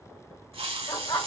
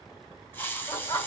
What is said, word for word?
(no speech)